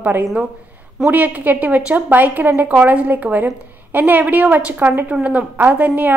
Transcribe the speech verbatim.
പറയുന്നു. മുടിയൊക്കെ കെട്ടിവെച്ച് ബൈക്കിൽ എൻ്റെ കോളേജിലേക്ക് വരും. എന്നെ എവിടെയോ വച്ച് കണ്ടിട്ടുണ്ടെന്നും അത് തന്നെയാണ്